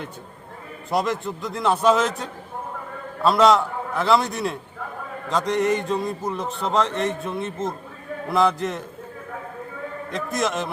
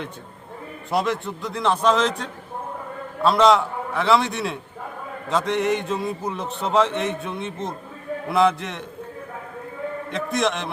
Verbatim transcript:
সবে চোদ্দ দিন আসা হয়েছে। আমরা আগামী দিনে যাতে এই জঙ্গিপুর লোকসভায় এই জঙ্গিপুর ওনার যে একটি